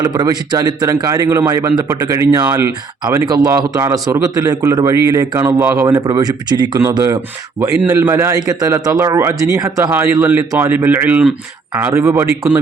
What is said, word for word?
പ്രവേശിച്ചാൽ ഇത്തരം കാര്യങ്ങളുമായി ബന്ധപ്പെട്ട് കഴിഞ്ഞാൽ അവനിക്ക് അല്ലാഹു തആല സ്വർഗ്ഗത്തിലേക്കുള്ളൊരു വഴിയിലേക്കാണ് അല്ലാഹു അവനെ പ്രവേശിപ്പിച്ചിരിക്കുന്നത്. വഇന്നൽ മലായികത ലതളഉ അജ്നിഹതഹാ ലിത്താലിബിൽ ഇൽം, അറിവ് പഠിക്കുന്ന